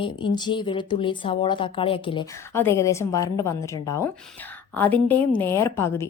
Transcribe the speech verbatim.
ഇഞ്ചി, വെളുത്തുള്ളി, സവോള, തക്കാളി ഒക്കെ ഇല്ലേ, അത് ഏകദേശം വരണ്ട് വന്നിട്ടുണ്ടാവും. അതിൻ്റെയും നേർ പകുതി